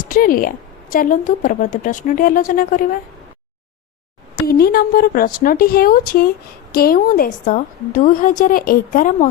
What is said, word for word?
Australia. ଚାଲନ୍ତୁ ପରବର୍ତ୍ତୀ ପ୍ରଶ୍ନଟି ଆଲୋଚନା କରିବା। ତିନି ନମ୍ବର ପ୍ରଶ୍ନଟି ହେଉଛି କେଉଁ ଦେଶ ଦୁଇ ହଜାର ଏଗାର